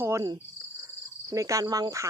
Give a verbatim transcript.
คนในการวางผัง